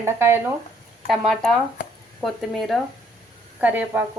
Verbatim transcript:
బెండకాయలు, టమాటా, కొత్తిమీర, కరివేపాకు